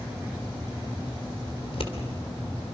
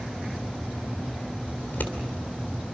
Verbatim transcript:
(no speech)